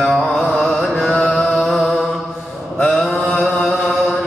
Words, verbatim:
تعالى